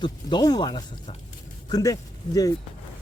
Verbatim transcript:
너무 많았었어. 근데 이제